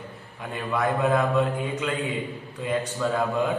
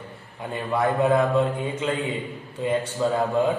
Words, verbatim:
અને y બરાબર એક લઈએ તો x બરાબર